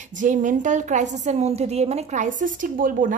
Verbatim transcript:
যে মেন্টাল ক্রাইসিসের মধ্যে দিয়ে, মানে ক্রাইসিস ঠিক বলবো না,